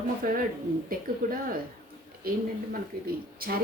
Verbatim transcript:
of tech కూడా ఏంటంటే మనకి ఇది చారి